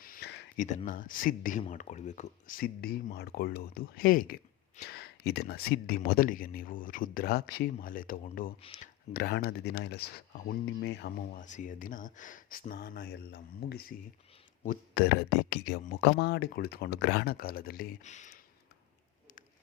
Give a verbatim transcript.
ಇದನ್ನು ಸಿದ್ಧಿ ಮಾಡಿಕೊಳ್ಬೇಕು. ಸಿದ್ಧಿ ಮಾಡಿಕೊಳ್ಳೋದು ಹೇಗೆ? ಇದನ್ನು ಸಿದ್ಧಿ ಮೊದಲಿಗೆ ನೀವು ರುದ್ರಾಕ್ಷಿ ಮಾಲೆ ತಗೊಂಡು ಗ್ರಹಣದ ದಿನ ಇಲ್ಲ ಹುಣ್ಣಿಮೆ ಅಮಾವಾಸ್ಯೆಯ ದಿನ ಸ್ನಾನ ಎಲ್ಲ ಮುಗಿಸಿ ಉತ್ತರ ದಿಕ್ಕಿಗೆ ಮುಖ ಮಾಡಿ ಕುಳಿತುಕೊಂಡು ಗ್ರಹಣ ಕಾಲದಲ್ಲಿ